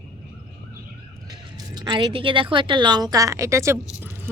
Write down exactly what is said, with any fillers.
আর এদিকে দেখো একটা লঙ্কা, এটা হচ্ছে